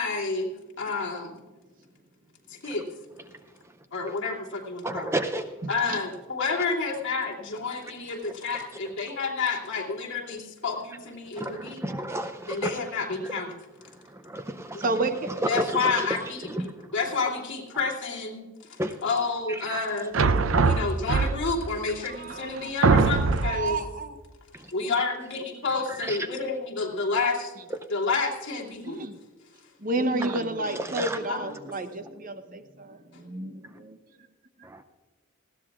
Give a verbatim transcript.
my um, tips, or whatever the fuck you want to call it. Um, whoever has not joined any of the chats, if they have not, like, literally spoken to me in the week, then they have not been counted. So we can, that's why I keep, that's why we keep pressing, oh, uh, you know, join a group, or make sure you send a D M or something, because we are getting close to literally the, the last, the last ten people. When are you gonna, like, close it off, like, just to be on the safe side?